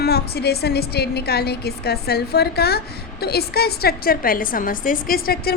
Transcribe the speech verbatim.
हम oxidation state निकालें किसका, सल्फ़र का। तो इसका स्ट्रक्चर पहले समझते हैं। इसके स्ट्रक्चर